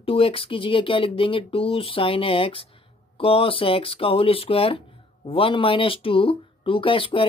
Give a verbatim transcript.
to x की जगह क्या लिख देंगे, to sine x cos x का whole square, one minus two, to का स्क्वायर